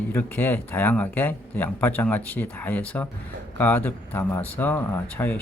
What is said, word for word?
이렇게 다양하게 양파장 같이 다 해서 가득 담아서 차에